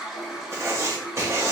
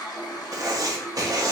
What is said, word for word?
(no speech)